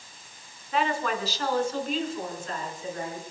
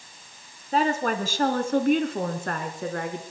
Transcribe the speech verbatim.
"That is why the shell is so beautiful inside," said Raggedy.